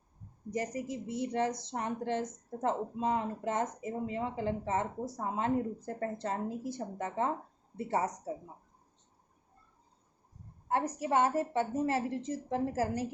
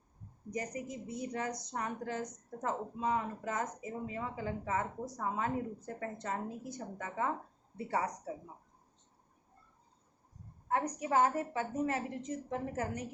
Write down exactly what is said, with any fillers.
जैसे कि वीर रस, शांत रस तथा उपमा, अनुप्रास एवं यमक अलंकार को सामान्य रूप से पहचानने की क्षमता का विकास करना। अब इसके बाद है पद्य में अभिरुचि उत्पन्न करने के